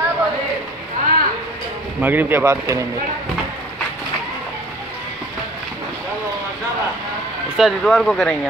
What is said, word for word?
मगरिब के बाद करेंगे। उस्ताद इतवार को करेंगे।